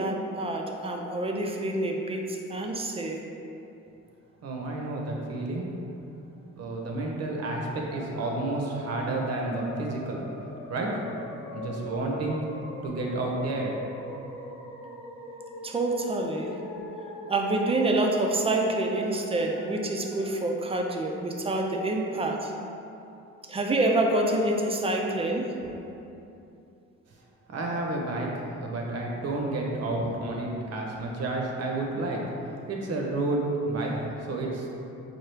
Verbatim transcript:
part, I'm already feeling a bit antsy. Uh, I know that feeling. Uh, the mental aspect is almost harder than the physical, right? Just wanting to get out there. Totally. I've been doing a lot of cycling instead, which is good for cardio without the impact. Have you ever gotten into cycling? I have a bike, uh, but I don't get out on it as much as I would like. It's a road bike, so it's